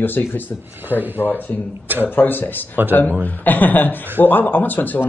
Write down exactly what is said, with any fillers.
Your secret's the creative writing uh, process. I don't um, mind. Well, I, I once went to one